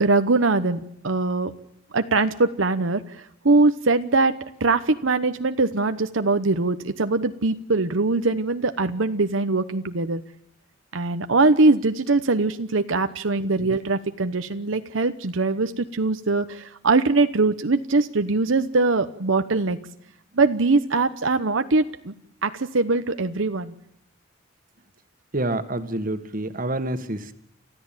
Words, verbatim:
Raghunathan, uh, a transport planner, who said that traffic management is not just about the roads, it's about the people, rules, and even the urban design working together. And all these digital solutions like app showing the real traffic congestion like helps drivers to choose the alternate routes, which just reduces the bottlenecks. But these apps are not yet accessible to everyone. Yeah, absolutely. Awareness is